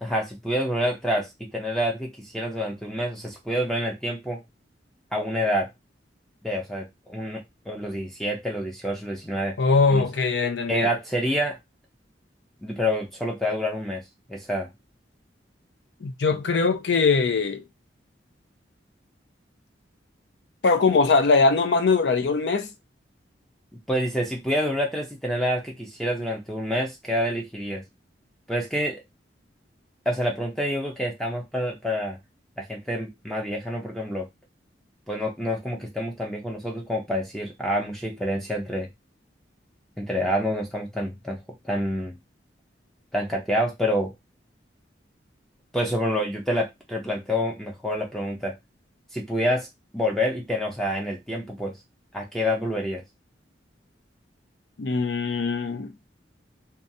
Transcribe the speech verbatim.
Ajá, si pudieras volver atrás y tener la edad que quisieras durante un mes, o sea, si pudieras volver en el tiempo a una edad, de, o sea, un- los diecisiete los dieciocho los diecinueve Oh, ok, ya ¿qué entendí. edad sería? Pero solo te va a durar un mes, esa. Yo creo que... Pero como, o sea, la edad nomás me duraría un mes. Pues dice, si pudieras volver atrás y tener la edad que quisieras durante un mes, ¿qué edad elegirías? Pues es que, o sea, la pregunta yo creo que está más para, para la gente más vieja, ¿no? Por ejemplo, pues no, no es como que estemos tan viejos nosotros como para decir, ah, mucha diferencia entre, entre edad, no, no estamos tan, tan, jo- tan, tan cateados, pero, pues, bueno, yo te la replanteo mejor la pregunta. Si pudieras volver y tener, o sea, en el tiempo, pues, ¿a qué edad volverías? Mm,